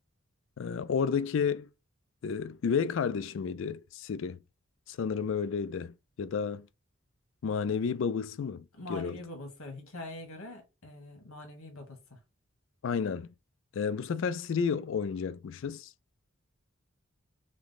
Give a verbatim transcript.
Ee, oradaki e, üvey kardeşi miydi Siri? Sanırım öyleydi. Ya da manevi babası mı Manevi Geralt? babası, evet. Hikayeye göre e, manevi babası. Aynen. Ee, bu sefer Ciri'yi oynayacakmışız.